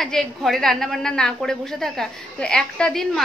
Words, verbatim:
যে ঘরে রান্না বান্না না করে বসে থাকা, তো একটা দিন